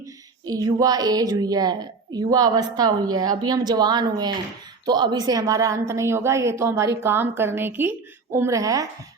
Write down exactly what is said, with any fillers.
युवा एज हुई है, युवा अवस्था हुई है, अभी हम जवान हुए हैं, तो अभी से हमारा अंत नहीं होगा, ये तो हमारी काम करने की उम्र है।